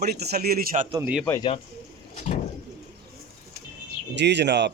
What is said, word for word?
बड़ी तसल्ली वाली छत होंदी है भाईजान जी जनाब।